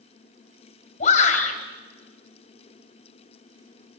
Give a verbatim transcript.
Why?